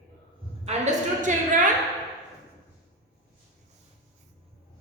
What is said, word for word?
Understood, children?